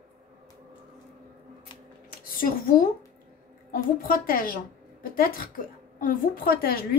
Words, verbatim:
Sur vous, on vous protège. Peut-être qu'on vous protège.